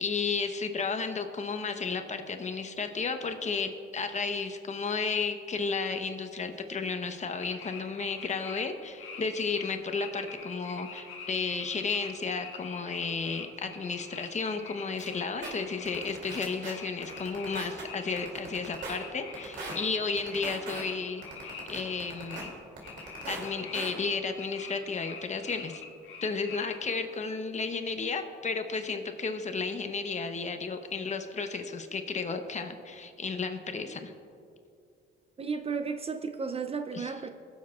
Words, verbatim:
y estoy trabajando como más en la parte administrativa porque a raíz como de que la industria del petróleo no estaba bien cuando me gradué, decidirme por la parte como de gerencia, como de administración, como de ese lado, entonces hice especializaciones como más hacia, hacia esa parte y hoy en día soy eh, admin, eh, líder administrativa de operaciones. Entonces nada que ver con la ingeniería, pero pues siento que uso la ingeniería a diario en los procesos que creo acá en la empresa. Oye, pero qué exótico, o sea, es la primera persona